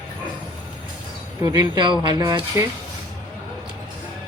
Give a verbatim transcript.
তরিলটাও ভালো আছে।